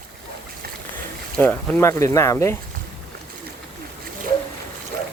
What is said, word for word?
เออมันมักเล่นน้ำเด้